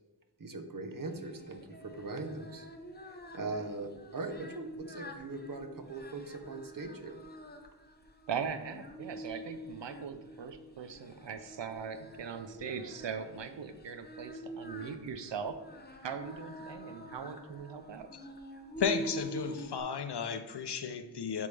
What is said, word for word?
These are great answers. Thank you for providing those. Uh, all right, Mitchell, looks like you have brought a couple of folks up on stage here. That I have, yeah. So I think Michael is the first person I saw get on stage. So Michael, if you're in a place to unmute yourself, how are you doing today and how can we help out? Thanks, I'm doing fine. I appreciate the uh,